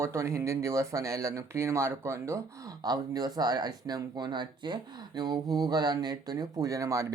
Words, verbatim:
ಫೋಟೋನ ಹಿಂದಿನ ದಿವಸನೇ ಎಲ್ಲನೂ ಕ್ಲೀನ್ ಮಾಡಿಕೊಂಡು ಅವತ್ತಿನ ದಿವಸ ಅರಿಶಿನ ಕುಂಕುಮ ಹಚ್ಚಿ ನೀವು ಹೂಗಳನ್ನು ಇಟ್ಟು ನೀವು ಪೂಜೆನ ಮಾಡಬೇಕು.